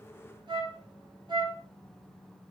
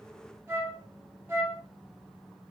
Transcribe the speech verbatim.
(no speech)